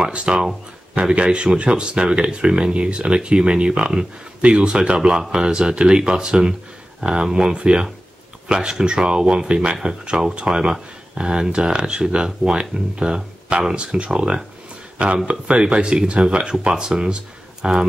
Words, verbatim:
style navigation, which helps us navigate through menus, and a Q menu button. These also double up as a delete button, um, one for your flash control, one for your macro control, timer, and uh, actually the white and uh, balance control there. Um, but fairly basic in terms of actual buttons. Um,